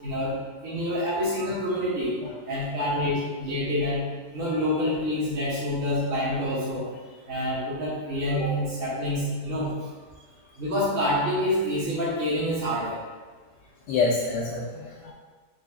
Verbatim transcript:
you know in your every single community and plant it native and you know local trees that suit the climate also and protect young saplings, you know because planting is easy but caring is harder. Yes, as